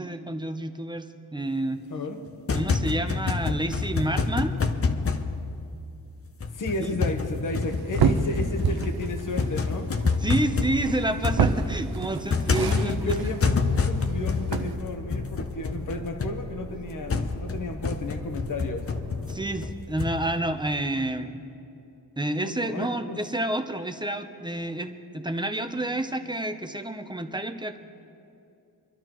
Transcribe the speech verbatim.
con los youtubers. Eh, uno se llama Lazy Madman. Sí, es Isaac, Isaac. Ese es el que tiene suerte, ¿no? Sí, sí, se la pasa como se... Yo ya también puedo dormir porque me acuerdo que no tenían, no tenían voz, tenían comentarios. Sí, no, ah, no, eh, eh, ese, no, ese era otro, ese era, eh, eh, también había otro de Isaac que, que hacía como comentarios que